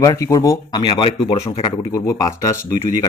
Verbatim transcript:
এবার কি করব, আমি আবার একটু বড় সংখ্যা কাটাকুটি করব, পাঁচটা দুই টু দিয়ে